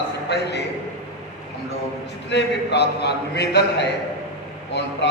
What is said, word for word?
से पहले हम लोग जितने भी प्रार्थना निवेदन है उन